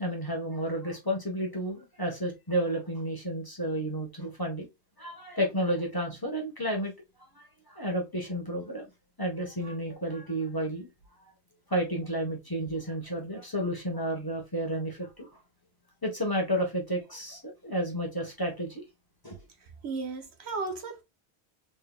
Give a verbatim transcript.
I mean, have a moral responsibility to assist developing nations, uh, you know, through funding, technology transfer, and climate adaptation program. Addressing inequality while fighting climate changes ensure that solutions are uh, fair and effective. It's a matter of ethics as much as strategy. Yes, I also